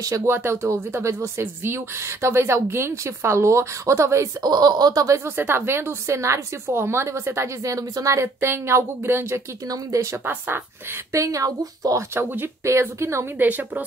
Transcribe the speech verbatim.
chegou até o teu ouvido, talvez você viu, talvez alguém te falou, ou talvez, ou, ou, ou talvez você tá vendo o cenário se formando e você tá dizendo, missionária, tem algo grande aqui que não me deixa passar, tem algo forte, algo de peso que não me deixa prosseguir.